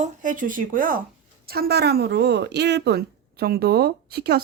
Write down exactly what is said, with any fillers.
해주시고요. 찬바람으로 일 분 정도 식혀서